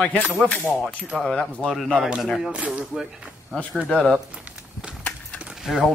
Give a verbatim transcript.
Like hitting a wiffle ball. Uh oh, that was loaded. Another right, one in there. Real quick. I screwed that up. Here, hold